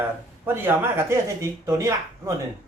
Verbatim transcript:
พอดีเอามากระเทศเทติกตัวนี้ละนวดหนึ่ง